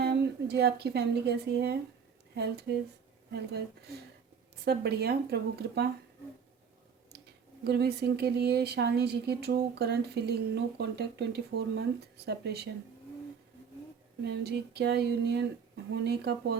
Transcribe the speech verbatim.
Ma'am जी आपकी family कैसी है? हेल्थ वेज हेल्थ वेज सब बढ़िया, प्रभु कृपा। गुरमीत सिंह के लिए शालिनी जी की true current feeling, no contact, twenty four month separation. Ma'am जी क्या यूनियन होने का